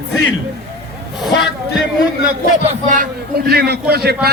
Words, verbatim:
Fakti moun nan ko pa fa ou bien nan ko je pa